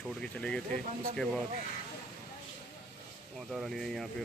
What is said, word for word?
छोड़ के चले गए थे। उसके बाद माता रानी ने यहाँ पे